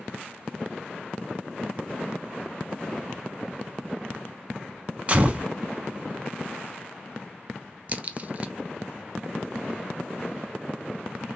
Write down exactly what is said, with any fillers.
(no speech)